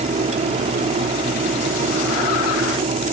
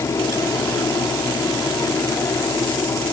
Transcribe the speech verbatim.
(no speech)